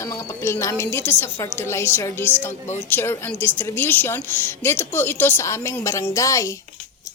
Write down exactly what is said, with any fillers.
ang mga papel namin dito sa fertilizer discount voucher and distribution. Dito po ito sa aming barangay.